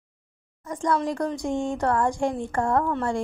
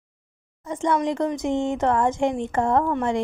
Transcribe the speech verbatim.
अस्सलाम वालेकुम जी। तो आज है निकाह हमारे